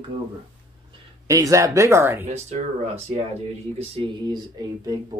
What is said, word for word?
Cobra. And he's that big already. Mister Russ, yeah, dude. You can see he's a big boy.